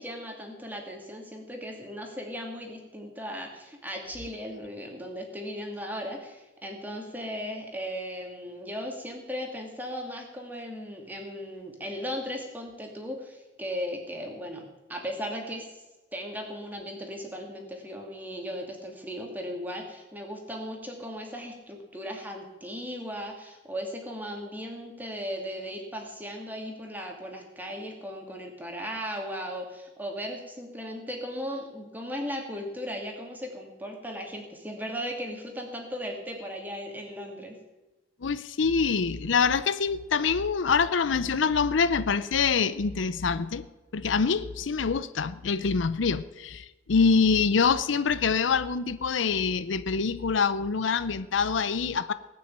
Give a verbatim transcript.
llama tanto la atención, siento que no sería muy distinto a, a Chile, donde estoy viviendo ahora. Entonces, eh, yo siempre he pensado más como en, en, en Londres, ponte tú, que, que, bueno, a pesar de que tenga como un ambiente principalmente frío, a mí yo detesto el frío, pero igual me gusta mucho como esas estructuras antiguas o ese como ambiente de, de, de ir paseando ahí por, la, por las calles con, con el paraguas o, o ver simplemente cómo, cómo es la cultura, ya cómo se comporta la gente. Si es verdad de que disfrutan tanto del té por allá en, en Londres. Pues sí, la verdad es que sí, también ahora que lo mencionas Londres me parece interesante. Porque a mí sí me gusta el clima frío. Y yo siempre que veo algún tipo de, de película o un lugar ambientado ahí, aparte